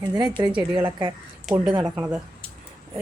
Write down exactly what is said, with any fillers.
എന്തിനാ ഇത്രയും ചെടികളൊക്കെ കൊണ്ട് നടക്കണത്?